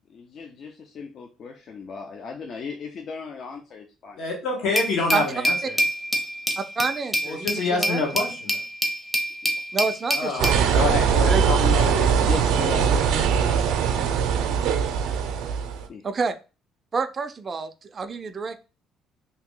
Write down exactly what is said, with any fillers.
It's just, just a simple question, but I, I don't know. If you don't know the answer, it's fine. Yeah, it's okay if you don't have an answer. I can't answer. Well, it's just a yes or no question. No, it's not. Just uh, okay. First of all, I'll give you a direct